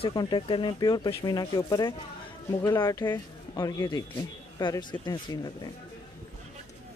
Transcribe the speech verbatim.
से कांटेक्ट कर लें। प्योर पश्मीना के ऊपर है, मुगल आर्ट है। और ये देख लें पैरेट्स कितने हसीन लग रहे हैं।